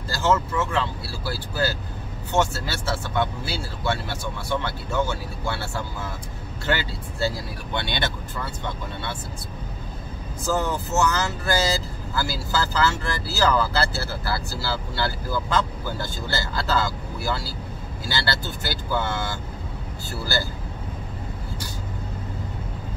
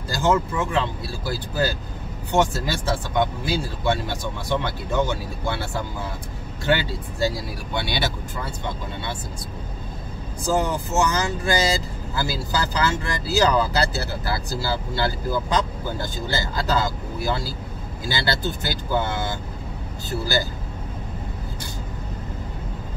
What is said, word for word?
The whole program ilikuwa ichukue four semesters, sababu mimi nilikuwa nimesoma soma kidogo, nilikuwa na some uh, credits zenye nilikuwa nienda ku transfer kwa nursing school. So four hundred, I mean five hundred, hiyo wakati hata tax una unalipiwa pap kwenda shule, hata kuioni inaenda tu straight kwa shule.